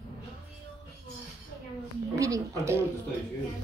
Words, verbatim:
Video. I think it's the stage, yeah.